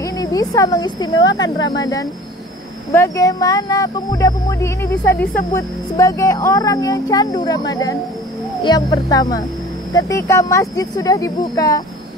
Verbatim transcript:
Ini bisa mengistimewakan Ramadan. Bagaimana pemuda-pemudi ini bisa disebut sebagai orang yang candu Ramadan? Yang pertama, ketika masjid sudah dibuka,